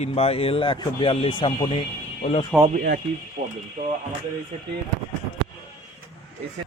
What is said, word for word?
কিংবা এল একশো বিয়াল্লিশ স্যাম্পনি ওগুলো সব একই প্রবলেম। তো আমাদের এই সেটটি এই